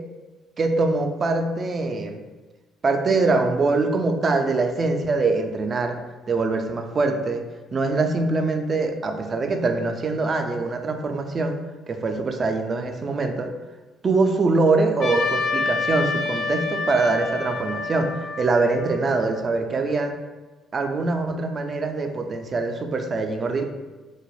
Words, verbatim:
que tomó parte, parte de Dragon Ball como tal, de la esencia de entrenar, de volverse más fuerte. No era simplemente, a pesar de que terminó siendo, ah, llegó una transformación, que fue el Super Saiyajin dos en ese momento, tuvo su lore o su explicación, su contexto para dar esa transformación. El haber entrenado, el saber que había algunas otras maneras de potenciar el Super Saiyajin